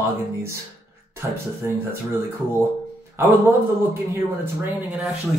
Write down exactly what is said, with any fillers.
in these types of things. That's really cool. I would love to look in here when it's raining and actually